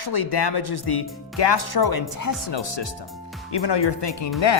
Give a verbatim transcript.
actually damages the gastrointestinal system. Even though you're thinking now,